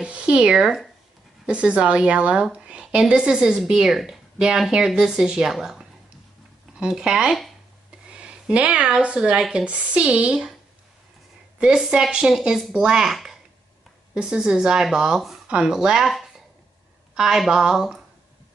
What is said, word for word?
Here, this is all yellow, and this is his beard. Down here, this is yellow. Okay? Now, so that I can see, this section is black. This is his eyeball on the left, eyeball